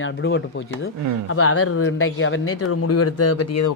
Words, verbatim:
விடுபட்டு போச்சுது. அப்போ அவர் இன்றைக்கு அவர் நேற்று ஒரு முடிவெடுத்த பற்றி ஏதோ